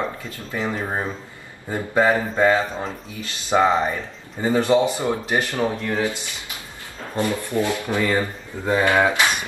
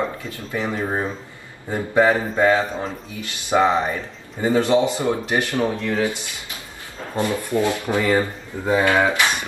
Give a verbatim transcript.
kitchen family room, and then bed and bath on each side. And then there's also additional units on the floor plan that